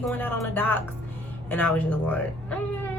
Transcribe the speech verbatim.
going out on the docks, and I was just like, mm.